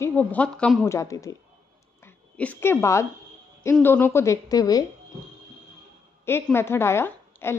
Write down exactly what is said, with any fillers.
थी वो बहुत कम हो जाती थी। इसके बाद इन दोनों को देखते हुए एक मेथड आया एल